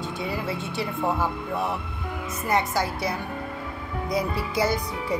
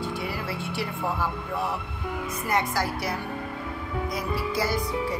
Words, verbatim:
vegetarian vegetarian for our blog snacks item. Then pickles, you can